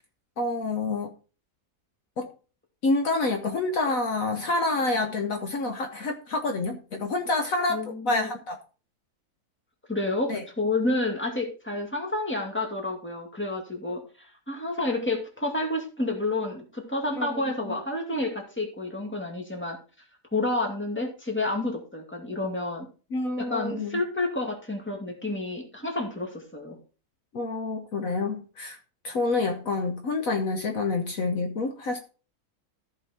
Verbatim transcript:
어, 어, 인간은 약간 혼자 살아야 된다고 생각하거든요. 약간 혼자 살아봐야 음, 한다. 그래요? 네. 저는 아직 잘 상상이 안 가더라고요. 그래가지고, 아, 항상 이렇게 붙어 살고 싶은데, 물론 붙어 산다고 해서 막 음, 하루 종일 같이 있고 이런 건 아니지만, 돌아왔는데 집에 아무도 없어요. 약간 이러면 약간 음, 슬플 것 같은 그런 느낌이 항상 들었었어요. 어, 그래요. 저는 약간 혼자 있는 시간을 즐기고